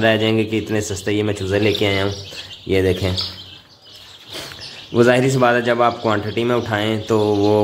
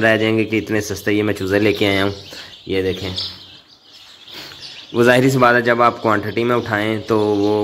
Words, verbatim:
रह जाएंगे कि इतने सस्ते ये मैं चूज़े लेके आया हूँ। ये देखें, वो ज़ाहिर सी बात है जब आप क्वांटिटी में उठाएं तो वो